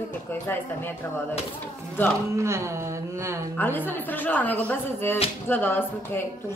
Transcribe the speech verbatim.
Koji zaista mi je trebao da vidi. Da. Ne, ne, ne. Ali nisam istražila, nego bez veze gledala slike tu